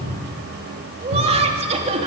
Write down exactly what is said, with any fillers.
What?